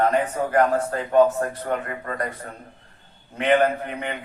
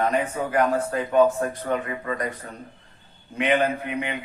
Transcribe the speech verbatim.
Anisogamous type of sexual reproduction, male and female